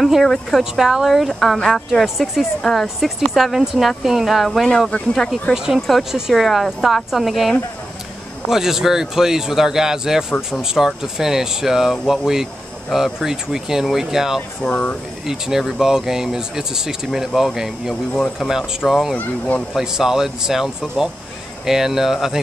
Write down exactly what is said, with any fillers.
I'm here with Coach Ballard um, after a sixty-seven to nothing uh, win over Kentucky Christian. Coach, just your uh, thoughts on the game? Well, just very pleased with our guys' effort from start to finish. Uh, what we uh, preach week in, week out for each and every ball game is it's a sixty minute ball game. You know, we want to come out strong and we want to play solid, sound football, and uh, I think